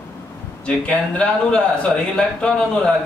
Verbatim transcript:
જે કેન્દ્ર Anurag sorry electron Anurag